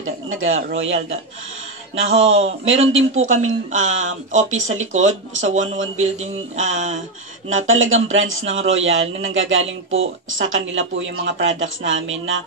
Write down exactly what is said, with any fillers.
Naga-Royal. Naho, meron din po kaming uh, office sa likod sa one one building uh, na talagang branch ng Royal na nanggagaling po sa kanila po yung mga products namin na